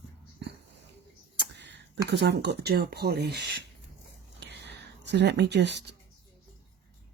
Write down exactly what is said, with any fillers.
because I haven't got the gel polish. So let me just